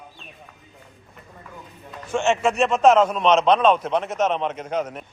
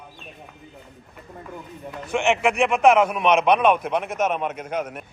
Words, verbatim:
ਸੋ ਇੱਕ ਜੀ ਆਪਾਂ ਧਾਰਾ ਤੁਹਾਨੂੰ ਮਾਰ ਬੰਨ ਲਾ, ਉੱਥੇ ਬੰਨ ਕੇ ਧਾਰਾ ਮਾਰ ਕੇ ਦਿਖਾ ਦਿੰਦੇ।